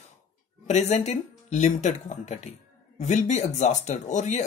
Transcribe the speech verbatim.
present in limited quantity will be exhausted, और ये